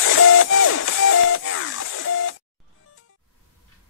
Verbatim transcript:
(no speech)